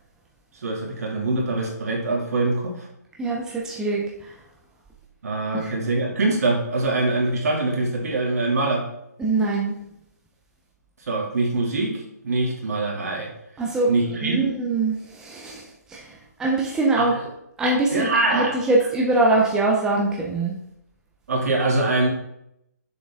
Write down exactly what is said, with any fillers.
So, jetzt habe ich gerade ein wunderbares Brett ab vor dem Kopf. Ja, das ist jetzt schwierig. Äh, kein Sänger. Künstler, also ein, ein gestaltender Künstler, ein, ein Maler. Nein. So, nicht Musik, nicht Malerei. Also, nicht Film. Ein bisschen auch, ein bisschen ja. hätte ich jetzt überall auch Ja sagen können. Okay, also ein